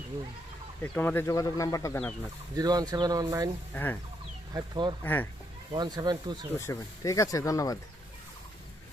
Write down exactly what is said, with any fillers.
একটু আমাদের যোগাযোগ নাম্বারটা দেন আপনার। Zero one seven one nine হ্যাঁ ফাইভ ফোর হ্যাঁ one seven two two seven. ঠিক আছে, ধন্যবাদ।